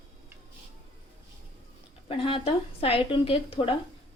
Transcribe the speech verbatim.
पण हा आता साईडून केक थोडा